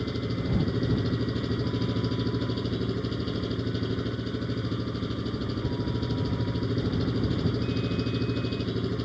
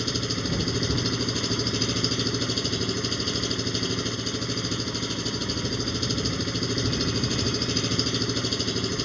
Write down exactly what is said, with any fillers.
(no speech)